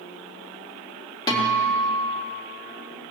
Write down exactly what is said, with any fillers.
(no speech)